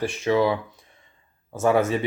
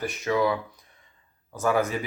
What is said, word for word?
те, що зараз є